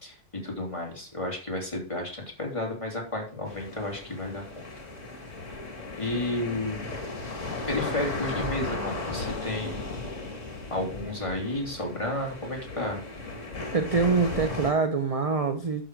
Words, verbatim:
e tudo mais. Eu acho que vai ser bastante pesado, mas a quarenta e noventa eu acho que vai dar conta. E periféricos de mesa, mano, você tem alguns aí sobrando? Como é que tá? Eu tenho um teclado, um mouse,